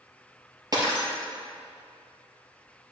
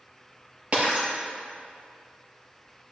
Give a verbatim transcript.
(no speech)